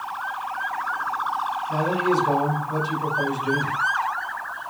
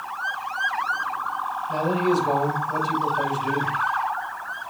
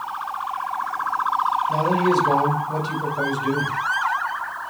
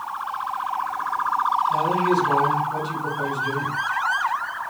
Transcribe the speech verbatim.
Now that he is gone, what do you propose doing?